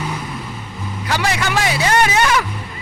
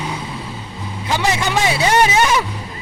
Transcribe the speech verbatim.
คำไม่คำไม่เดี๋ยวเดี๋ยว